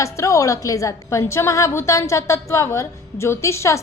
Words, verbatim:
शास्त्र ओळखले जाते. पंचमहाभूतांच्या तत्वावर ज्योतिषशास्त्र